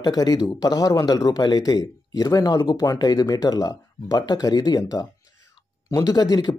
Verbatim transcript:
బట్ట ఖరీదు పదహారు వందల రూపాయలైతే ఇరవై నాలుగు పాయింట్ ఐదు మీటర్ల బట్ట ఖరీదు ఎంత? ముందుగా దీనికి